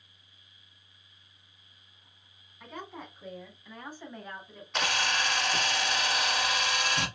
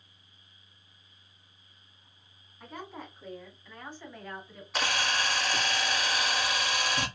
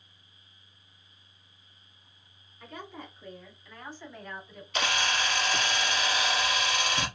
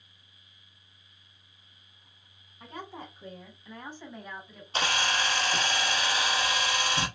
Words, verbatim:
I got that clear, and I also made out that it